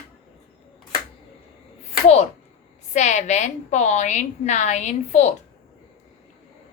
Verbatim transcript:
four. seven point nine four.